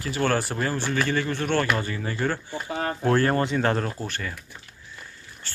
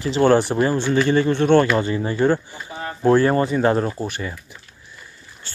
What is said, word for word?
ikkinchi bolasi bu ham uzun lekin lekin uzunroq ekan hozirgidan ko'ra. Bo'yi ham ozgina dadilroqqa o'xshayapti.